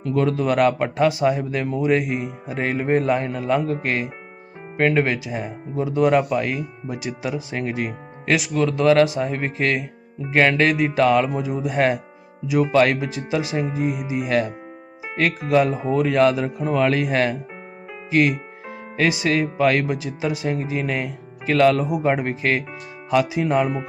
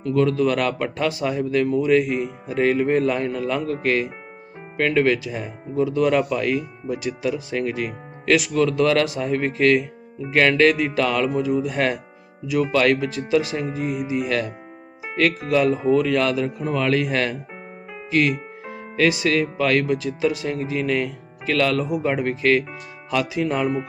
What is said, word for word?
ਗੁਰਦੁਆਰਾ ਭੱਠਾ ਸਾਹਿਬ ਦੇ ਮੂਹਰੇ ਹੀ railway line ਲੰਘ ਕੇ ਪਿੰਡ ਵਿੱਚ ਹੈ ਗੁਰਦੁਆਰਾ ਭਾਈ ਬਚਿੱਤਰ ਸਿੰਘ ਜੀ। ਇਸ ਗੁਰਦੁਆਰਾ ਸਾਹਿਬ ਵਿਖੇ ਗੈਂਡੇ ਦੀ ਢਾਲ ਮੌਜੂਦ ਹੈ ਜੋ ਭਾਈ ਬਚਿੱਤਰ ਸਿੰਘ ਜੀ ਦੀ ਹੈ। ਇੱਕ ਗੱਲ ਹੋਰ ਯਾਦ ਰੱਖਣ ਵਾਲੀ ਹੈ ਕਿ ਇਸੇ ਭਾਈ ਬਚਿੱਤਰ ਸਿੰਘ ਜੀ ਨੇ ਕਿਲ੍ਹਾ ਲੋਹਗੜ੍ਹ ਵਿਖੇ ਹਾਥੀ ਨਾਲ